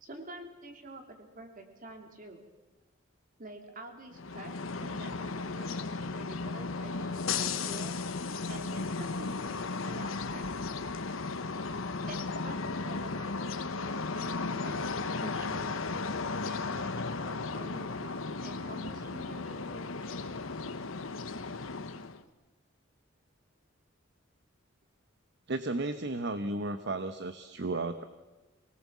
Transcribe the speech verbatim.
Sometimes they show up at the perfect time too. Like I'll be stressed and then my shoulder and you're It's amazing how humor follows us throughout